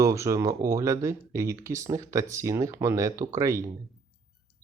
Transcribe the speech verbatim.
Продовжуємо огляди рідкісних та цінних монет України.